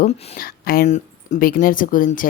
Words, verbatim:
and beginners గురించి